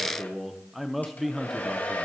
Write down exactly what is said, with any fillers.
I must be hunted after